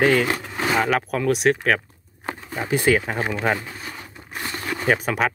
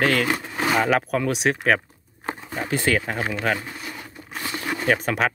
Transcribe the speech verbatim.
ได้รับความรู้สึกแบบพิเศษนะครับผมท่านแบบสัมผัส